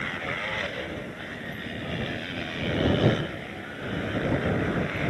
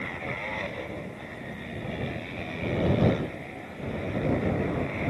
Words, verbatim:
(no speech)